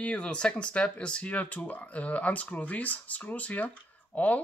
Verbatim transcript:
The second step is here to uh, unscrew these screws here, all